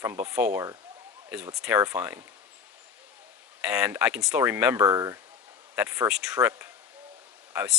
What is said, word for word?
from before is what's terrifying. And I can still remember that first trip. I was